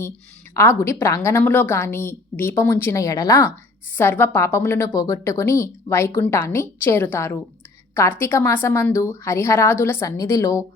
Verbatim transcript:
ఆ గుడి ప్రాంగణములో గాని దీపముంచిన ఎడల సర్వ పాపములను పోగొట్టుకుని వైకుంఠాన్ని చేరుతారు. కార్తీక మాసమందు హరిహరాదుల సన్నిధిలో